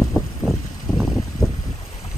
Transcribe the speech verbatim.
(no speech)